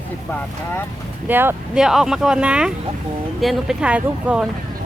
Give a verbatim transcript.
สิบบาทครับเดี๋ยวเดี๋ยวออกมาก่อนนะครับผมเดี๋ยวหนูไปถ่ายรูปก่อน